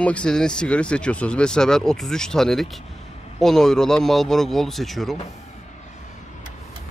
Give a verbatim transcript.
Almak istediğiniz sigarayı seçiyorsunuz. Mesela ben otuz üç tanelik on euro olan Marlboro Gold'u seçiyorum.